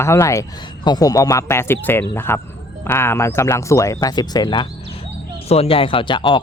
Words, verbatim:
เท่าไหร่ของผมออกมาแปดสิบเซนนะครับอ่ามันกำลังสวยแปดสิบเซนนะส่วนใหญ่เขาจะออก